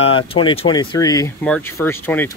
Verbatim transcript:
uh, twenty twenty-three, March first, twenty twenty-three.